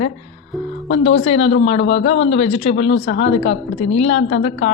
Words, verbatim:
ಒಂದು ದೋಸೆ ಏನಾದರೂ ಮಾಡುವಾಗ ಒಂದು ವೆಜಿಟೇಬಲ್ನೂ ಸಹ ಅದಕ್ಕೆ ಹಾಕ್ಬಿಡ್ತೀನಿ. ಇಲ್ಲ ಅಂತಂದರೆ